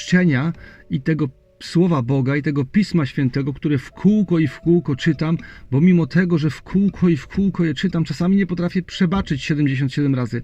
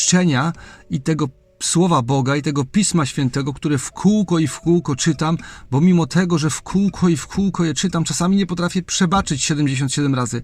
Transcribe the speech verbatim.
czczenia i tego Słowa Boga i tego Pisma Świętego, które w kółko i w kółko czytam, bo mimo tego, że w kółko i w kółko je czytam, czasami nie potrafię przebaczyć siedemdziesiąt siedem razy.